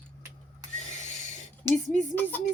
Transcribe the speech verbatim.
Mis mis mis mis.